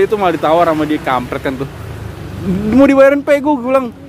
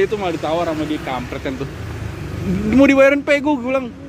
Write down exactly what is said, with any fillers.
Itu malah ditawar sama dia, kampret kan tuh. Mau dibayarin pego, gue bilang.